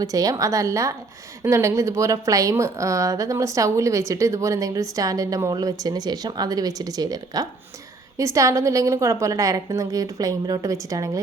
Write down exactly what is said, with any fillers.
ചെയ്യാം. അതല്ല എന്നുണ്ടെങ്കിൽ ഇതുപോലെ ഫ്ലെയിം അതായത് നമ്മൾ സ്റ്റൗവിൽ വെച്ചിട്ട് ഇതുപോലെ എന്തെങ്കിലും ഒരു സ്റ്റാൻഡിൻ്റെ മുകളിൽ വെച്ചതിന് ശേഷം അതിൽ വെച്ചിട്ട് ചെയ്തെടുക്കാം. ഈ സ്റ്റാൻഡൊന്നും ഇല്ലെങ്കിലും കുഴപ്പമില്ല, ഡയറക്റ്റ് നിങ്ങൾക്ക് ഈ ഒരു ഫ്ലെയിമിലോട്ട് വെച്ചിട്ടാണെങ്കിൽ